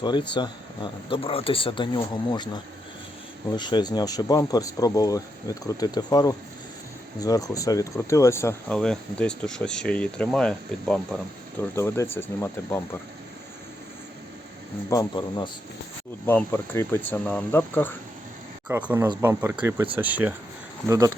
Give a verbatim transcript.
твориться. Добратися до нього можна лише знявши бампер. Спробували відкрутити фару. Зверху все відкрутилося, але десь тут щось ще її тримає під бампером. Тож доведеться знімати бампер. Бампер у нас, тут бампер кріпиться на андапках. У нас бампер кріпиться ще додатково.